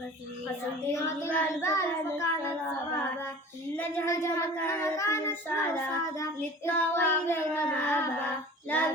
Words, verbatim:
فصلها البال فكانت صوابا إن جهنم كانت مرصادا للطاغين مآبا.